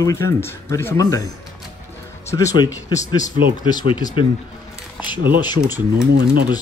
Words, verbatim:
The weekend, ready for Monday. So this week, this this vlog this week has been sh a lot shorter than normal and not as